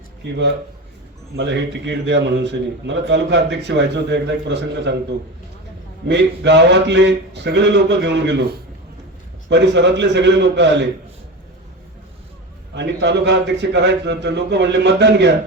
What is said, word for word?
की बा मला ही तिकीट द्या म्हणून सनी मला तालुका अध्यक्ष व्हायचं होतं. एकदा एक प्रसंग सांगतो. मी गावातले सगळे लोक घेऊन गेलो, परिसरातले सगळे लोक आले आणि तालुका अध्यक्ष करायचं तर लोक म्हणले मतदान घ्या.